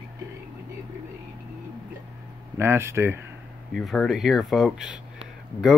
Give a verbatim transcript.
Nasty. You've heard it here, folks. Go